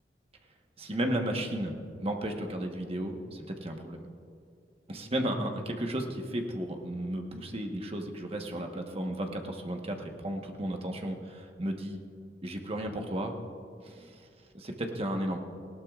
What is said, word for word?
Si même la machine m'empêche de regarder des vidéos, c'est peut-être qu'il y a un problème. Si même un un quelque chose qui est fait pour me pousser des choses et que je reste sur la plateforme vingt-quatre heures sur vingt-quatre et prendre toute mon attention me dit: «J'ai plus rien pour toi», c'est peut-être qu'il y a un élan.